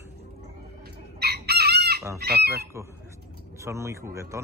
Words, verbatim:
Cuando está fresco son muy juguetones.